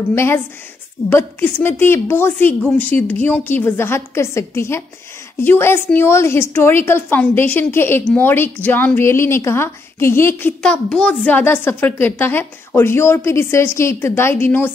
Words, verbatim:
महज बदकिस्मती बहुत सी गुमशुदगियों की वजाहत कर सकती है। यूएस न्यूल हिस्टोरिकल फाउंडेशन के एक मौरिक जॉन रेली ने कहा कि ये खित्ता बहुत ज्यादा सफर करता है और यूरोपीय रिसर्च के इब्तदाई दिनों